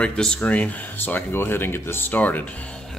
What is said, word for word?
break this screen so I can go ahead and get this started.